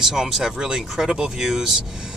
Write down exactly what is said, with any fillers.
These homes have really incredible views